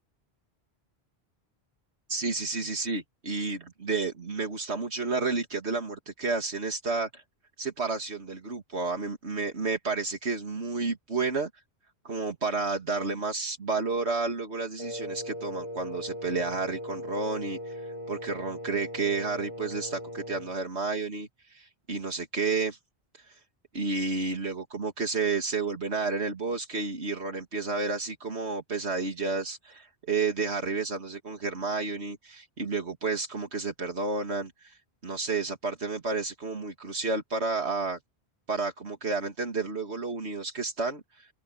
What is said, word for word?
Sí, sí, sí, sí, sí. Y de, me gusta mucho en las Reliquias de la Muerte que hacen esta separación del grupo. A mí me, me parece que es muy buena como para darle más valor a luego las decisiones que toman cuando se pelea Harry con Ron y porque Ron cree que Harry pues le está coqueteando a Hermione y no sé qué. Y luego como que se, se vuelven a dar en el bosque y, y Ron empieza a ver así como pesadillas eh, de Harry besándose con Hermione y luego pues como que se perdonan. No sé, esa parte me parece como muy crucial para, ah, para como que dar a entender luego lo unidos que están